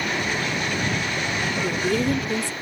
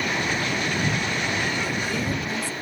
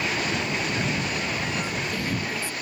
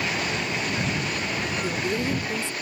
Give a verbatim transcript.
The Canadian Police